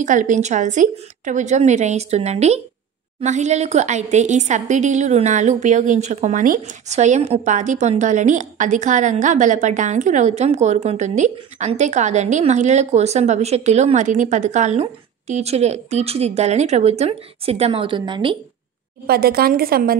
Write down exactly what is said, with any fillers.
కల్పించాల్సి ప్రభుత్వం నిర్ణయిస్తుందండి. మహిళలకు అయితే ఈ సబ్సిడీలు రుణాలు ఉపయోగించుకోమని స్వయం ఉపాధి పొందాలని అధికారంగా బలపడడానికి ప్రభుత్వం కోరుకుంటుంది. అంతేకాదండి, మహిళల కోసం భవిష్యత్తులో మరిన్ని పథకాలను తీర్చి తీర్చిదిద్దాలని ప్రభుత్వం సిద్ధమవుతుందండి. ఈ పథకానికి సంబంధించి